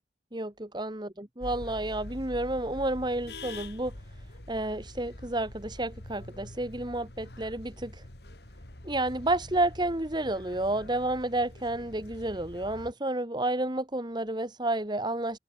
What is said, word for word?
Yok yok, anladım. Vallahi ya bilmiyorum ama umarım hayırlısı olur. Bu e, işte kız arkadaş, erkek arkadaş, sevgili muhabbetleri bir tık, yani başlarken güzel oluyor. Devam ederken de güzel oluyor. Ama sonra bu ayrılma konuları vesaire, anlaşma